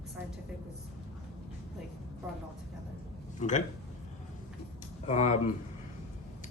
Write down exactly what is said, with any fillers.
Scientific was like brought it all together. Okay. Um,